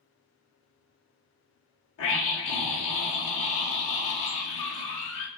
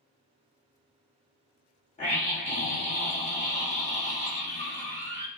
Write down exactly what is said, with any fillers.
(no speech)